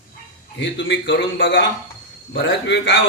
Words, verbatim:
हे तुम्ही करून बघा. बऱ्याच वेळ काय